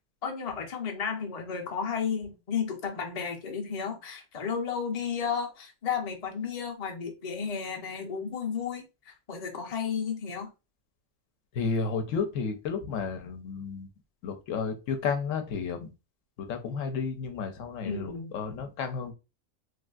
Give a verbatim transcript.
Ơ, nhưng mà ở trong miền Nam thì mọi người có hay đi tụ tập bạn bè kiểu như thế không? Kiểu lâu lâu đi ờ, ra mấy quán bia ngoài vỉa, vỉa hè này uống vui vui. Mọi người có hay như thế không? Thì hồi trước thì cái lúc mà ừm, luật ờ, chưa căng á, thì ờ, tụi ta cũng hay đi, nhưng mà sau này thì luật Ừ. ờ, nó căng hơn,